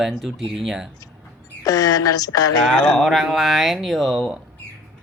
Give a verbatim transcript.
bantu dirinya. Benar sekali. Kalau orang lain yo